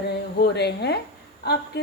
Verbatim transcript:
हो रहे हैं आपके